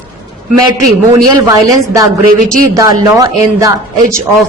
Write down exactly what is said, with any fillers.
Matrimonial violence, the gravity, the law, and the age of